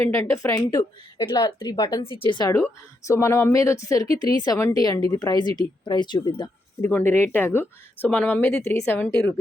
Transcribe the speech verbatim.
ఏంటంటే ఫ్రంట్ ఇట్లా three buttons ఇచ్చేసాడు. సో మనం అమ్మేది వచ్చేసరికి త్రీ సెవెంటీ అండి. ఇది ప్రైస్, ఇటీ ప్రైస్ చూపిద్దాం. ఇదిగోండి రేట్ ట్యాగ్. సో మనం అమ్మేది త్రీ సెవెంటీ రూపీస్.